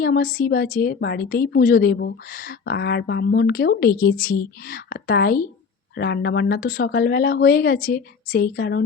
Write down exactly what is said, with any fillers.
আমার শিব আছে, বাড়িতেই পুজো দেব, আর ব্রাহ্মণকেও ডেকেছি। তাই রান্নাবান্না তো সকালবেলা হয়ে গেছে, সেই কারণে